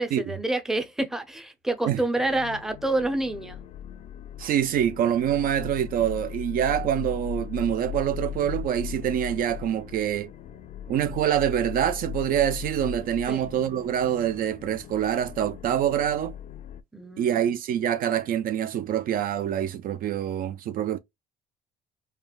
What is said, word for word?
Se Sí, tendría que, que acostumbrar a, a todos los niños. sí, sí, con los mismos maestros y todo. Y ya cuando me mudé por el otro pueblo, pues ahí sí tenía ya como que una escuela de verdad, se podría decir, donde teníamos Sí. todos los grados desde preescolar hasta octavo grado. Y Mm. ahí sí ya cada quien tenía su propia aula y su propio, su propio